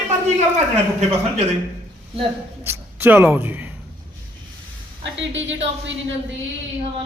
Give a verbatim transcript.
ਮਰਜ਼ੀ ਗੱਲ ਭੱਜਣਾ ਪੁੱਠੇ ਪਾਸੇ ਜਦੇ ਲੈ ਚਲੋ ਜੀ ਆ ਟਿੱਡੀ ਜੀ ਟੋਪੀ ਨਹੀਂ ਗੰਦੀ ਹਵਾ